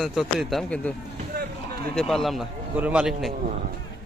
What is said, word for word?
চলতে দিতাম কিন্তু দিতে পারলাম না, গরুর মালিক নেই।